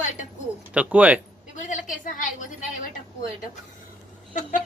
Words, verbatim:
टक्कू टक्कू आहे मी बोलले त्याला केस आहे बोलते नाही टक्कू आहे टक्कू